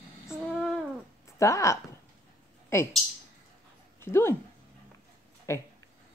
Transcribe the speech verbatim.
Stop. Hey, what you doing? Hey.